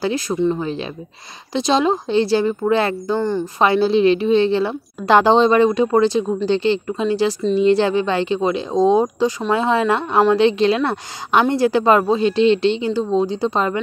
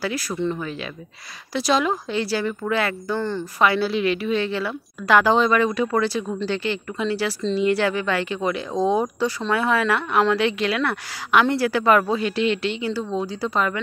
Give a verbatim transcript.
তাড়াতাড়ি শুকনো হয়ে যাবে। তো চলো, এই যে আমি পুরো একদম ফাইনালি রেডি হয়ে গেলাম। দাদাও এবারে উঠে পড়েছে ঘুম থেকে, একটুখানি জাস্ট নিয়ে যাবে বাইকে করে। ওর তো সময় হয় না, আমাদের গেলে না আমি যেতে পারবো হেঁটে হেঁটেই, কিন্তু বৌদি তো পারবে না।